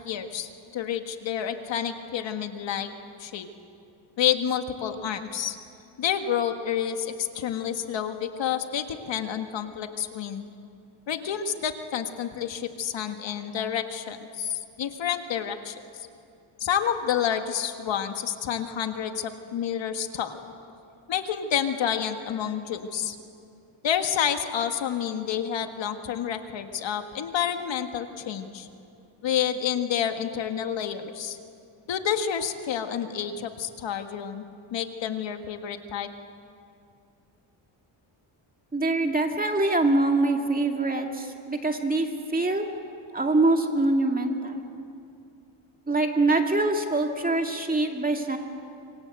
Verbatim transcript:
years to reach their iconic pyramid-like shape with multiple arms. Their growth is extremely slow because they depend on complex wind regimes that constantly shift sand in directions, different directions. Some of the largest ones stand hundreds of meters tall, making them giant among dunes. Their size also means they had long-term records of environmental change within their internal layers. Do the sheer scale and age of Star Dune make them your favorite type? They're definitely among my favorites because they feel almost monumental, like natural sculptures shaped by sand.